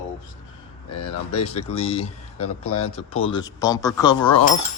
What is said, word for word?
And I'm basically gonna plan to pull this bumper cover off.